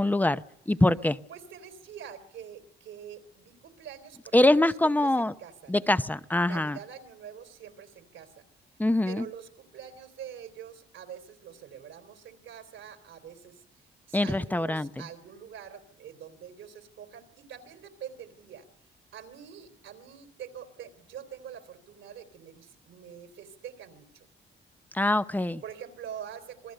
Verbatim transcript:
un lugar. ¿Y por qué? Pues te decía que, que mi cumpleaños... Eres más como de casa. Ajá. Navidad, Año Nuevo siempre es en casa. Uh-huh. Pero los cumpleaños de ellos a veces los celebramos en casa, a veces... En restaurante. A algún lugar eh, donde ellos escojan. Y también depende el día. A mí, a mí tengo, te, yo tengo la fortuna de que me, me festejan mucho. Ah, ok. Por ejemplo, haz de cuenta